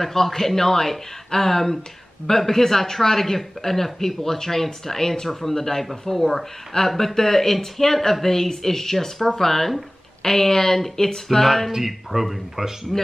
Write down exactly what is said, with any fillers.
o'clock at night. Um, but because I try to give enough people a chance to answer from the day before. Uh, but the intent of these is just for fun, and it's fun. They're not deep probing questions. No.